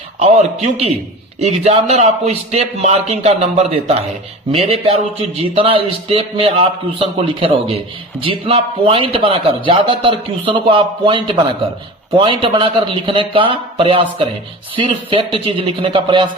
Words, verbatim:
और क्योंकि एग्जामिनर आपको स्टेप मार्किंग का नंबर देता है, मेरे प्यारे बच्चों जितना स्टेप में आप क्वेश्चन को लिखे रहोगे, जितना पॉइंट बनाकर, ज्यादातर क्वेश्चन को आप पॉइंट बनाकर पॉइंट बनाकर लिखने का प्रयास करें, सिर्फ फैक्ट चीज लिखने का प्रयास